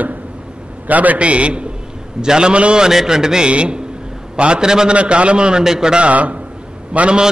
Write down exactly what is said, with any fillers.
కాబట్టి జలములు అనేటువంటిది పాత నిబంధన కాలము నుండి కూడా మనము